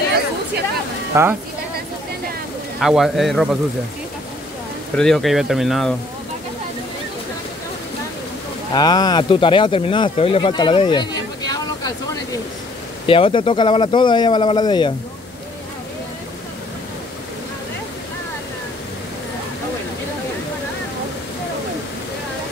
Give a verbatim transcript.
¿Ah? Agua, eh, ropa sucia. Pero dijo que había terminado. Ah, tu tarea terminaste, hoy le falta la de ella. ¿Y a vos te toca lavarla toda, ella va a lavar la de ella?